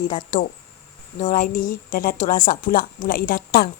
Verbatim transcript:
datuk. Noraini dan Datuk Razak pula mulai datang